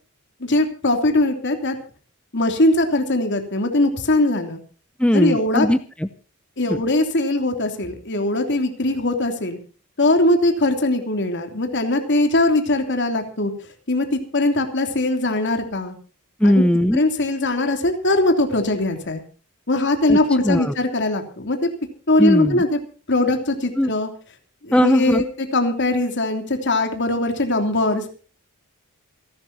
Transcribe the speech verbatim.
जे प्रॉफिट मिळतंय त्यात मशीनचा खर्च निघत नाही. मग ते नुकसान झालं. तर हं, एवढा अगदी खरं. हं. एवढे सेल होत असेल, एवढं ते विक्री होत असेल, तर मग ते खर्च निघून येणार. मग त्यांना त्याच्यावर विचार करावा लागतो, की मग तिथपर्यंत आपला सेल जाणार का? आणि हं. तिथपर्यंत सेल जाणार असेल, तर मग तो प्रोजेक्ट घ्यायचा आहे. मग हा त्यांना पुढचा अच्छा. विचार करायला लागतो. मग ते पिक्टोरियल होतं हं. ना, ते प्रॉडक्टचं हं. चित्र, हां, हां, हे हां. ते कंपॅरिझन, चार्ट बरोबरचे नंबर्स